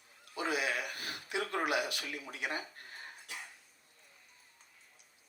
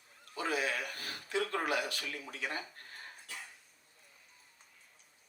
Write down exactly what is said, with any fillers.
ஒரு திருக்குறளை சொல்லி முடிக்கிறேன்.